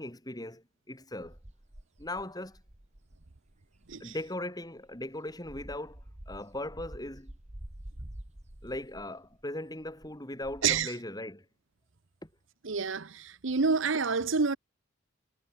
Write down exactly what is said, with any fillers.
experience itself. Now just decorating decoration without uh, purpose is like uh, presenting the food without the pleasure, right? Yeah, you know, I also know